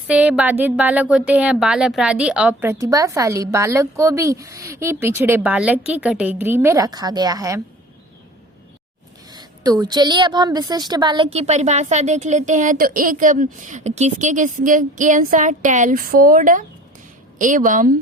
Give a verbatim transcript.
से बाधित बालक होते हैं बाल अपराधी और प्रतिभाशाली बालक को भी पिछड़े बालक की कैटेगरी में रखा गया है। तो चलिए अब हम विशिष्ट बालक की परिभाषा देख लेते हैं। तो एक किसके किसके के अनुसार टेलफोर्ड एवं